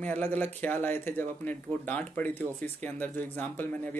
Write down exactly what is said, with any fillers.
में अलग अलग ख्याल आए थे जब अपने को डांट पड़ी थी ऑफिस के अंदर। जो एग्जाम्पल मैंने अभी